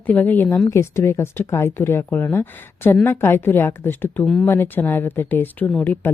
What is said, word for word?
ಇವಾಗ ನಮ್ಗೆ ಎಷ್ಟು ಬೇಕಷ್ಟು ಕಾಯಿ ತುರಿ ಹಾಕೊಳ್ಳೋಣ. ಚೆನ್ನಾಗಿ ಕಾಯಿ ತುರಿ ಹಾಕಿದಷ್ಟು ತುಂಬಾನೇ ಚೆನ್ನಾಗಿರುತ್ತೆ ಟೇಸ್ಟು. ನೋಡಿ